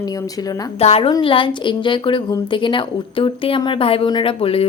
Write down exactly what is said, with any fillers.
নিয়ম ছিল না। দারুণ লাঞ্চ এনজয় করে ঘুম থেকে না উঠতে উঠতেই আমার ভাই বোনেরা বলে